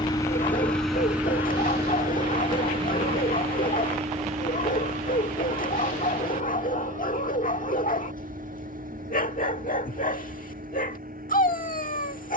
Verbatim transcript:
(no speech)